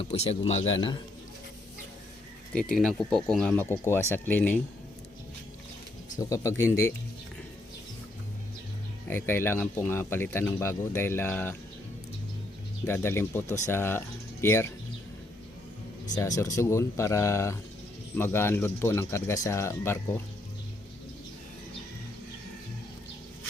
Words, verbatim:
po siya gumagana. Titingnan ko po kung uh, makukuha sa cleaning. So kapag hindi ay kailangan pong uh, palitan ng bago dahil uh, dadalhin po to sa pier sa Sorsogon para mag-unload po ng karga sa barko.